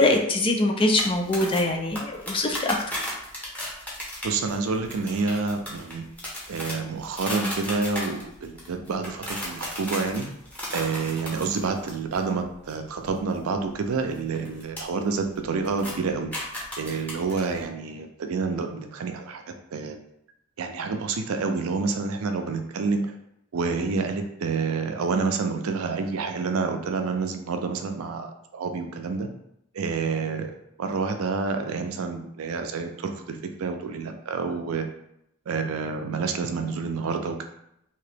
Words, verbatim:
بدأت تزيد وما كانتش موجودة، يعني وصف لي أكتر. بص أنا عايز أقول لك إن هي آه، مؤخرا كده وبالذات بعد فترة الخطوبة يعني آه، يعني قصدي بعد ال- بعد ما اتخطبنا لبعض وكده ال- ال- الحوار ده زاد بطريقة كبيرة قوي. آه، اللي هو يعني ابتدينا ن- نتخانق على حاجات آه، يعني حاجة بسيطة قوي، اللي هو مثلا احنا لو بنتكلم وهي قالت آه، او انا مثلا قلت لها اي حاجة، اللي انا قلت لها ان انا نازل النهارده مثلا مع صحابي والكلام ده آه، مرة واحدة الاقيها مثلا اللي هي زي ترفض الفكرة وتقول لي لا، وملاش لازمة نزول النهارده وكده.